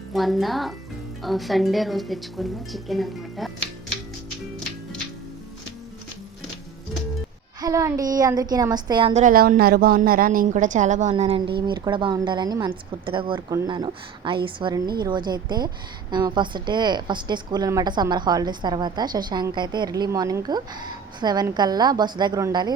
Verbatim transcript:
మొన్న సండే రోజు తెచ్చుకున్న చికెన్ అనమాట. హలో అండి, అందరికీ నమస్తే. అందరూ ఎలా ఉన్నారు? బాగున్నారా? నేను కూడా చాలా బాగున్నానండి. మీరు కూడా బాగుండాలని మనస్ఫూర్తిగా కోరుకుంటున్నాను ఆ ఈశ్వరుణ్ణి. ఈరోజైతే first day first day school అనమాట, సమ్మర్ హాలిడేస్ తర్వాత. శశాంక్ అయితే ఎర్లీ మార్నింగ్ సెవెన్ కల్లా బస్సు దగ్గర ఉండాలి.